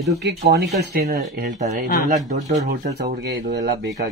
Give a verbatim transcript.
ಇದಕ್ಕೆ conical stain ಹೇಳ್ತಾರೆ. ಇದೆಲ್ಲ ದೊಡ್ಡ ದೊಡ್ಡ ಹೋಟೆಲ್ಸ್ ಅವ್ರಿಗೆ ಇದು ಎಲ್ಲ ಬೇಕಾಗಿ